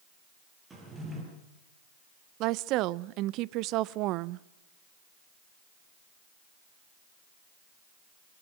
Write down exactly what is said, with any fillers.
Lie still and keep yourself warm.